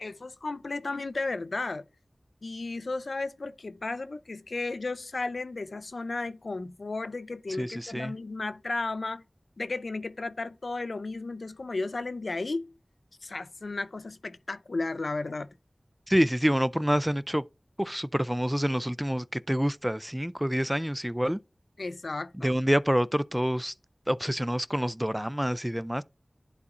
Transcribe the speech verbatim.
Eso es completamente verdad. Y eso, ¿sabes por qué pasa? Porque es que ellos salen de esa zona de confort, de que tiene Sí, que sí, ser la sí. misma trama, de que tienen que tratar todo de lo mismo. Entonces, como ellos salen de ahí, o sea, es una cosa espectacular, la verdad. Sí, sí, sí, bueno, no por nada se han hecho uf, súper famosos en los últimos, ¿qué te gusta? ¿Cinco, diez años igual? De Exacto. un día para otro todos obsesionados con los doramas y demás.